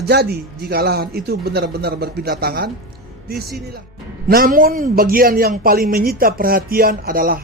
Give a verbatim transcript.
Jadi jika lahan itu benar-benar berpindah tangan, disinilah. Namun bagian yang paling menyita perhatian adalah